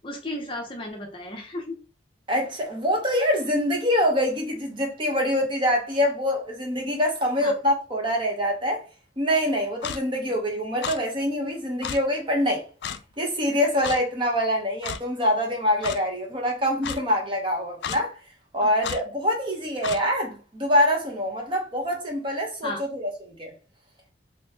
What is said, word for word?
उसके हिसाब से मैंने बताया है। अच्छा, वो तो यार जिंदगी हो गई कि, कि जि- जितनी बड़ी होती जाती है वो जिंदगी का समय हाँ। उतना थोड़ा रह जाता है। नहीं नहीं, वो तो जिंदगी हो गई, उम्र तो वैसे ही नहीं हुई, जिंदगी हो गई, पर नहीं, ये सीरियस वाला इतना वाला नहीं है, तुम ज्यादा दिमाग लगा रही हो, थोड़ा कम दिमाग लगाओ अपना। और बहुत इजी है यार, दोबारा सुनो, मतलब बहुत सिंपल है, सोचो हाँ। थोड़ा सुन के।